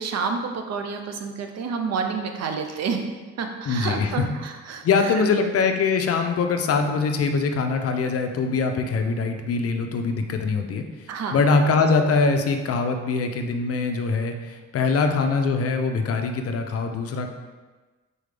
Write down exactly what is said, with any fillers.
शाम को पकौड़ियाँ पसंद करते हैं, हम मॉर्निंग में खा लेते हैं। जी। या तो मुझे लगता है कि शाम को अगर सात बजे छह बजे खाना खा लिया जाए तो भी आप एक हैवी डाइट भी ले लो तो भी दिक्कत नहीं होती है। बट हाँ, हाँ, कहा जाता है ऐसी एक कहावत भी है कि दिन में जो है पहला खाना जो है वो भिखारी की तरह खाओ, दूसरा